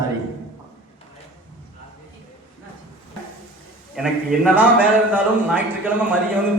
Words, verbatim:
எனக்கு என்னதான் வேலை இருந்தாலும் ஞாயிற்றுக்கிழமை மதியம் வந்து